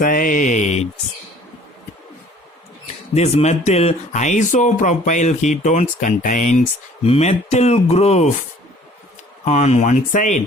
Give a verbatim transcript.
sides. This methyl isopropyl ketones contains methyl group on one side